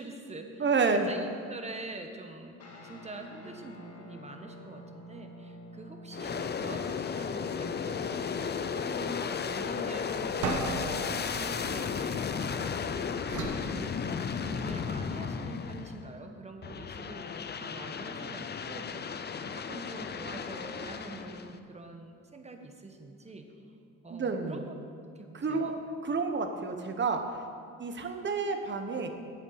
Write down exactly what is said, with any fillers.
스트레스 진짜 예. 이런 것들에 좀 진짜 힘드신 부분이 많으실 것 같은데 그 혹시 그런 고민을 많이 하시는 편이신가요? 그런 부분 있으면은 많이 하시는지 쪼끔 좀 도와줘 하는 그런 생각이 있으신지 어 그런 네. 건 어떻게 그런 하세요? 그런 것 같아요. 제가 이 상대방의